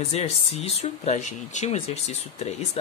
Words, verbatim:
exercício pra gente, um exercício três,